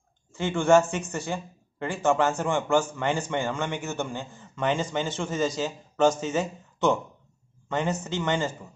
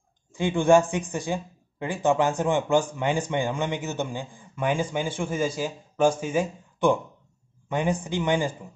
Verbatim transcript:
three to Jha six થશે ready તો આપણા આન્સરમાં પ્લસ માઇનસ માઇનસ હમણાં મેં કીધું તમને માઇનસ માઇનસ શું થઈ જશે પ્લસ થઈ જાય તો માઇનસ થ્રી માઇનસ ટુ